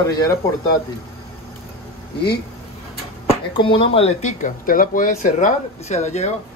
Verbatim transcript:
parrillera portátil y es como una maletica, usted la puede cerrar y se la lleva